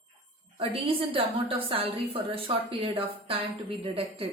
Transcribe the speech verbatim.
a decent amount of salary for a short period of time to be deducted.